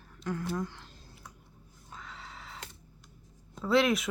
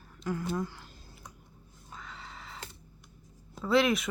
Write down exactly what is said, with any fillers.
Угу. Вирішую.